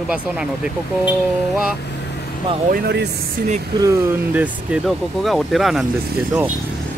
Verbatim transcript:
場所なので、ここはまあお祈りしに来るんですけど、ここがお寺なんですけど、